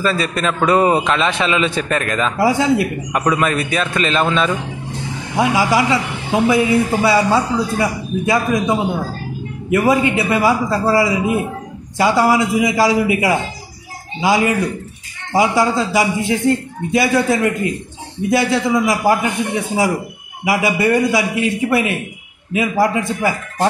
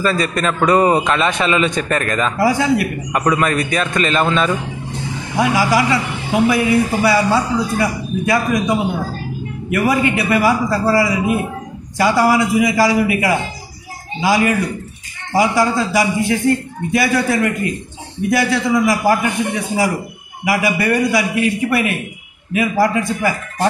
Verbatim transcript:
అని చెప్పినప్పుడు కళాశాలలో చెప్పారు కదా, కళాశాల చెప్పిన అప్పుడు మరి విద్యార్థులు ఎలా ఉన్నారు? నా దాంట్లో తొంభై ఎనిమిది తొంభై ఆరు మార్కులు వచ్చిన విద్యార్థులు ఎంతోమంది ఉన్నారు. ఎవరికి డెబ్బై మార్కులు తక్కువ రాలేదండి. శాతవాహన జూనియర్ కాలేజ్ ఉండి ఇక్కడ నాలుగేళ్ళు, వాళ్ళ తర్వాత దాన్ని తీసేసి విద్యాజ్యోతి అని పెట్టి విద్యాజ్యోతిలో నా పార్ట్నర్షిప్ చేసుకున్నారు. నా డెబ్బై వేలు దానికి ఇరికిపోయినాయి. నేను పార్ట్నర్షిప్